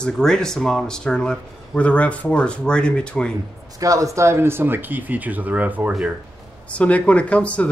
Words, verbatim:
The greatest amount of stern lift, where the Rev four is right in between. Scott, let's dive into some of the key features of the Rev four here. So Nick, when it comes to the